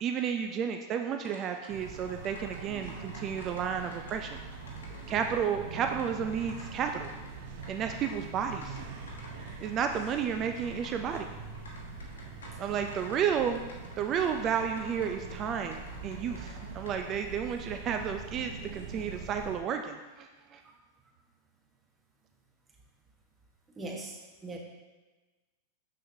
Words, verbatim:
Even in eugenics, they want you to have kids so that they can again continue the line of oppression. Capital capitalism needs capital, and that's people's bodies. It's not the money you're making, it's your body. I'm like, the real the real value here is time and youth. I'm like, they, they want you to have those kids to continue the cycle of working. Yes. Yep.